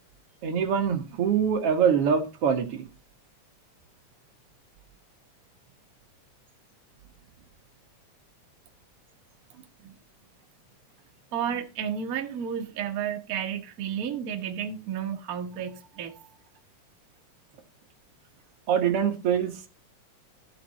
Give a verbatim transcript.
Anyone who ever loved quality. Or anyone who's ever carried feeling they didn't know how to express. Or didn't feel